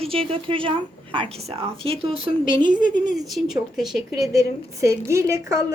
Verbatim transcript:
götüreceğim. Herkese afiyet olsun. Beni izlediğiniz için çok teşekkür ederim. Sevgiyle kalın.